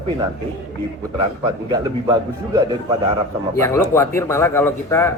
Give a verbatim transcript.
Tapi nanti di putaran empat nggak lebih bagus juga daripada Arab sama Pakistan. Yang lo khawatir malah kalau kita